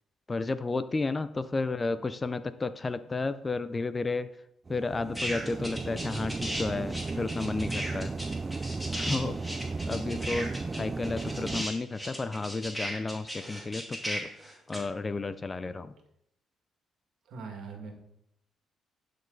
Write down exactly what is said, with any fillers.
पर जब होती है ना तो फिर अ, कुछ समय तक तो अच्छा लगता है, फिर धीरे धीरे फिर आदत हो जाती है तो लगता है अच्छा हाँ ठीक तो है, फिर उतना मन नहीं करता है। तो अभी तो साइकिल है तो फिर उतना मन नहीं करता है, पर हाँ अभी जब जाने लगा हूँ स्केटिंग के लिए तो फिर रेगुलर चला ले रहा हूँ। हाँ यार मैं